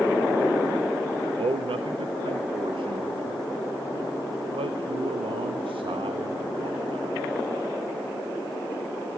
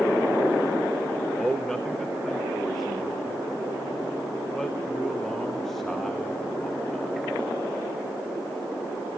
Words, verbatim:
Oh, nothing but competition. But you alongside.